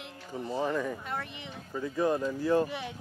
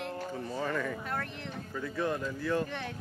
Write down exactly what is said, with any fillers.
Good morning. How are you? Pretty good, and you? Good.